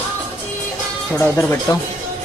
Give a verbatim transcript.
थोड़ा उधर बैठता हूँ।